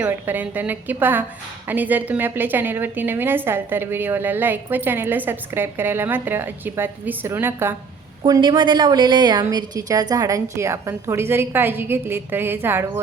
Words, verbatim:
शेवटपर्यंत नक्की पहा आणि जर तुम्ही आपल्या चॅनलवरती नवीन असाल तर व्हिडिओला लाईक व चॅनलला सबस्क्राईब करायला मात्र अजिबात विसरू नका। कुंडीमध्ये लावलेल्या या मिरचीच्या झाडांची आपण थोडी जरी काळजी घेतली तर हे झाड